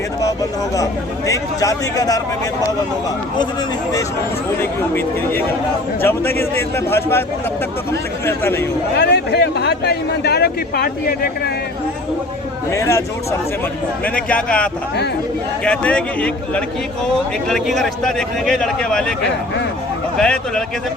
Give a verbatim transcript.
भेदभाव बंद होगा, एक जाति के आधार पर भेदभाव बंद होगा, उस दिन इस देश में कुछ होने की उम्मीद कीजिएगा। जब तक इस देश में भाजपा तब तक तो कम से कम ऐसा नहीं होगा। अरे भाजपा ईमानदारों की पार्टी है, देख रहे हैं। मेरा झूठ सबसे मजबूत। मैंने क्या कहा था? कहते हैं कि एक लड़की को एक लड़की का रिश्ता देखने गए लड़के वाले के, और गए तो लड़के से